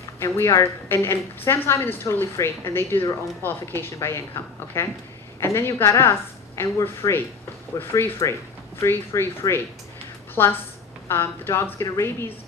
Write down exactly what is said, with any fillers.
And we are, and, and Sam Simon is totally free, and they do their own qualification by income, okay? And then you've got us, and we're free. We're free, free, free, free, free. Plus, um, the dogs get a rabies